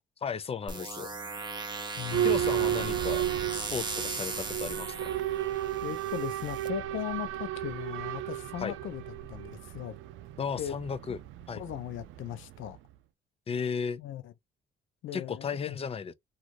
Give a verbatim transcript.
はい、そうなんです。ヒロさんは何かスポーツとかされたことありますか？えっとですね、高校の時は私山はい。岳部だったんですよ。ああ、で、山岳。はい。登山をやってました。えー、ええ結構大変で、じゃないです。